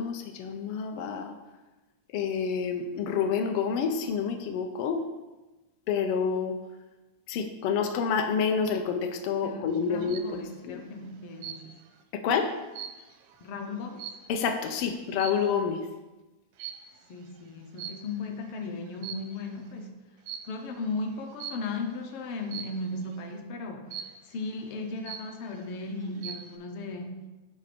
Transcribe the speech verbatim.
¿cómo se llamaba? Eh, Rubén Gómez, si no me equivoco, pero sí, conozco más, menos del contexto colombiano. Pues, creo que es. ¿Cuál? Raúl Gómez. Exacto, sí, Raúl Gómez. Sí, sí, es un, es un poeta caribeño muy bueno, pues creo que muy poco sonado incluso en, en nuestro país, pero sí he llegado a saber de él y, y algunos de,